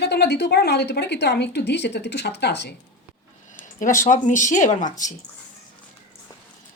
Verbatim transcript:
তোমরা দিতেও পারো না দিতে পারো, কিন্তু আমি একটু দিই, সেটাতে একটু স্বাদটা আসে। এবার সব মিশিয়ে এবার মাখছি।